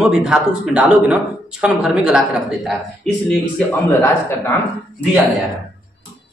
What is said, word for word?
वो भी धातु उसमें डालोगे ना क्षण भर में गला के रख देता है, इसलिए इसे अम्लराज का नाम दिया गया है।